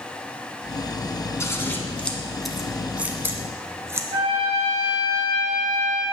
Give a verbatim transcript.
(no speech)